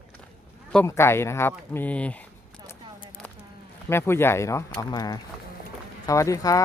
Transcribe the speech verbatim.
ต้มไก่นะครับมีแม่ผู้ใหญ่เนาะเอามาสวัสดีครับ